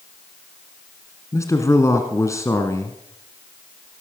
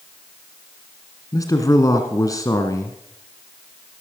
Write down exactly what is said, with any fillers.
Mister Verloc was sorry.